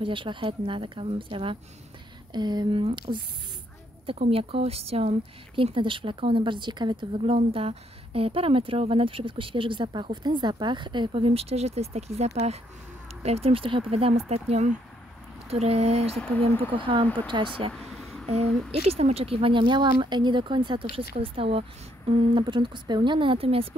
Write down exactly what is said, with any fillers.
Powiedziała szlachetna, taka bym powiedziała, ym, z taką jakością, piękne też flakony, bardzo ciekawie to wygląda, yy, parametrowa, nawet w przypadku świeżych zapachów. Ten zapach, yy, powiem szczerze, to jest taki zapach, yy, o którym już trochę opowiadałam ostatnio, który, że tak powiem, pokochałam po czasie. Jakieś tam oczekiwania miałam, nie do końca to wszystko zostało na początku spełnione, natomiast